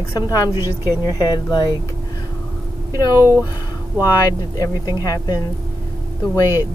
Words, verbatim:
Sometimes you just get in your head like, you know, why did everything happen the way it